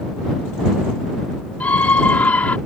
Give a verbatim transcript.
(no speech)